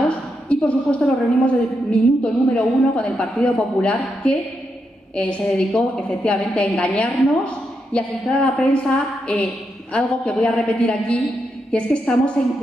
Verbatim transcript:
Y por supuesto nos reunimos desde el minuto número uno con el Partido Popular, que eh, se dedicó efectivamente a engañarnos y a filtrar a la prensa eh, algo que voy a repetir aquí, que es que estamos en